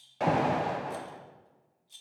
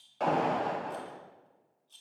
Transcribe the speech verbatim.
(no speech)